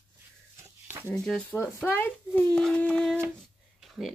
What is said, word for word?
It just looks like this.